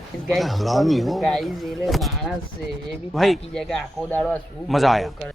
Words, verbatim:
ભાઈ મજા આયા.